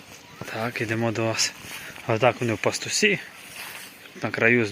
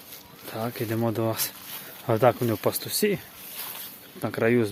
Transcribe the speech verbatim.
Так, ідемо до вас. Отак у нього пастусі на краю